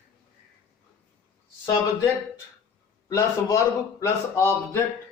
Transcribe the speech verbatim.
subject plus verb plus object